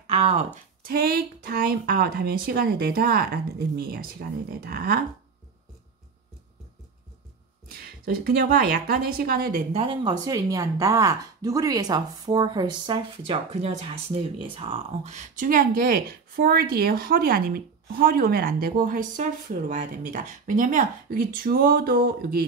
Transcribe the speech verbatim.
out. take time out 하면 시간을 내다 라는 의미예요. 시간을 내다. 그녀가 약간의 시간을 낸다는 것을 의미한다. 누구를 위해서? for herself죠. 그녀 자신을 위해서. 중요한 게 for 뒤에 her이 아니면 her이 오면 안 되고 herself로 와야 됩니다. 왜냐면 여기 주어도 여기